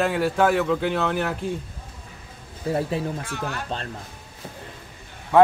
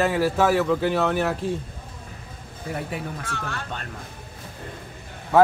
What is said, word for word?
En el estadio, ¿por qué no iba a venir aquí? Pero ahí está nomás en la palma.